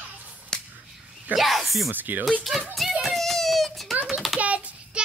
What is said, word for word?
Got yes! a few mosquitoes. We can do it! Mommy said